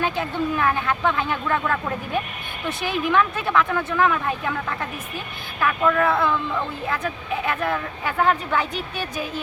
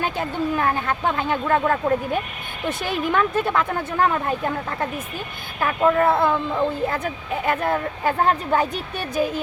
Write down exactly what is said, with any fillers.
নাকি একদম মানে হাত পা ভাঙা গুঁড়া গুঁড়া করে দিবে। তো সেই রিমান্ড থেকে বাঁচানোর জন্য আমার ভাইকে আমরা টাকা দিচ্ছি। তারপর ওই এজাহার যে বাইজিতের যে